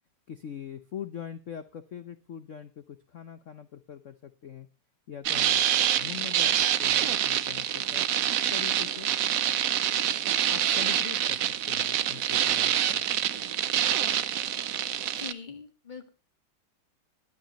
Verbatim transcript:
किसी food joint पे आपका फ़ेवरेट फूड जॉइंट पे कुछ खाना खाना प्रेफ़र कर सकते हैं या कहीं घूमने जा सकते हैं अपने फ्रेंड्स के साथ। इस तरीके से आप सेलिब्रेट कर सकते हैं उनके त्योहार को। जी, बिल्क